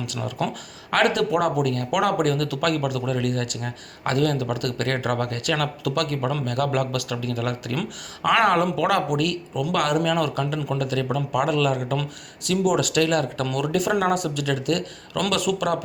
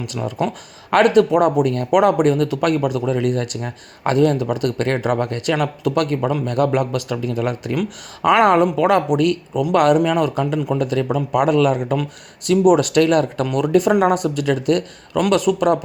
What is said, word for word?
அம்சனாக இருக்கும். அடுத்து போடா போடிங்க. போடா போடி வந்து துப்பாக்கி படத்துக்கு கூட ரிலீஸ் ஆச்சுங்க. அதுவே இந்த படத்துக்கு பெரிய ட்ராபேக் ஆச்சு. ஏன்னா துப்பாக்கி படம் மெகா பிளாக் பஸ்டர் அப்படிங்கிறது எல்லாரும் தெரியும். ஆனாலும் போடா போடி ரொம்ப அருமையான ஒரு கண்டென்ட் கொண்ட திரைப்படம். பாடல்களாக இருக்கட்டும், சிம்போட ஸ்டைலாக இருக்கட்டும், ஒரு டிஃப்ரெண்ட்டான சப்ஜெக்ட் எடுத்து ரொம்ப சூப்பராக